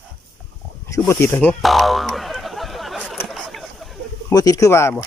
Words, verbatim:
คือบ่ติดเหรอบ่ติดคือว่าบ่